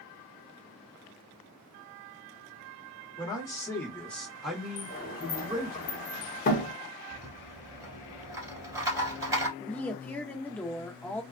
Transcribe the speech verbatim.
When I say this, I mean great. He appeared in the door, all